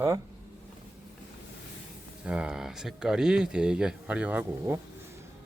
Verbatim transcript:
자, 색깔이 되게 화려하고